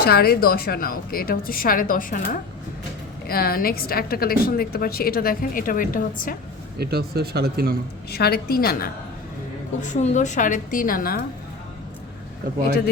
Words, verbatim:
সাড়ে দশ আনা। ওকে, এটা হচ্ছে সাড়ে দশ আনা। নেক্সট একটা কালেকশন দেখতে পাচ্ছি, এটা দেখেন, এটা এটা হচ্ছে এটা হচ্ছে সাড়ে তিন আনা। সাড়ে তিন আনা, খুব সুন্দর, সাড়ে তিন আনা। এটা